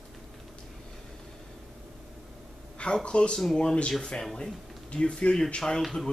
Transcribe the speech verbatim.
How close and warm is your family? Do you feel your childhood was